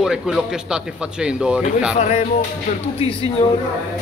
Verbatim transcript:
Quello che state facendo, Riccardo. Noi faremo per tutti i signori